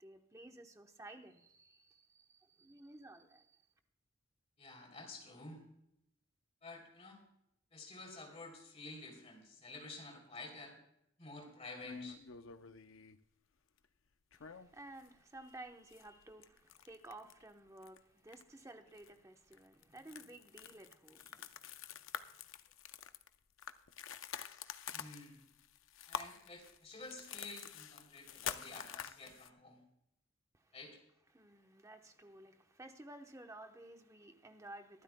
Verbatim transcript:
the place is so silent. We miss all that. Yeah, that's true. But you know, festivals abroad feel different. Celebration are quieter, more private. Goes over the trail. And sometimes you have to take off from work just to celebrate a festival. That is a big deal at home. Hmm. And like festivals feel incomplete without the atmosphere from home, right? Hmm, that's true. Like festivals should always be enjoyed with